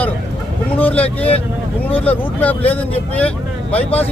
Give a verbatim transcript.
పుంగనూరులోకి పుంగనూరులో route map లేదని చెప్పి bypass